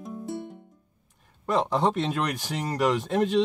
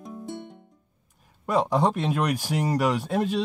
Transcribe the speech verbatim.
Well, I hope you enjoyed seeing those images.